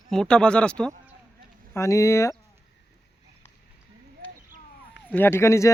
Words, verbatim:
मोठा बाजार असतो आणि या ठिकाणी जे